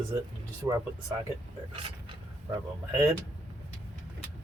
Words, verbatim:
Is it? Did you see where I put the socket? There it is. Right above my head.